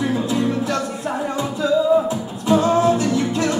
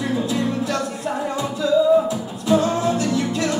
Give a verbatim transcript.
기분 좋아서 살려도 it's more than you can